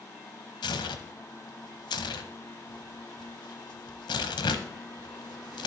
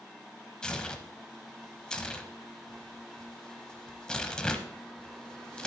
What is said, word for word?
(no speech)